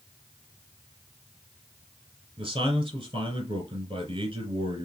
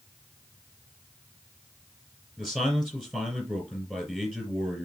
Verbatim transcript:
The silence was finally broken by the aged warrior